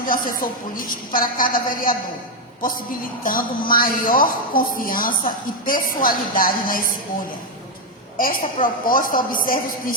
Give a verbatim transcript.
de um assessor político para cada vereador, possibilitando maior confiança e pessoalidade na escolha. Esta proposta observa os princípios